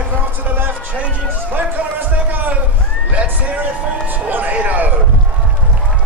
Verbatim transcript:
Aircraft to the left, changing smoke colour as they go. Let's hear it for Tornado.